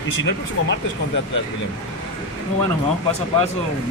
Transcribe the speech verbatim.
Y si no, el próximo martes contra Atlas, Guillermo. Muy bueno, vamos paso a paso.